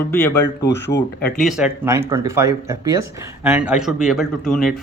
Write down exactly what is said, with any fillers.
should be able to shoot at least at nine twenty-five F P S, and I should be able to tune it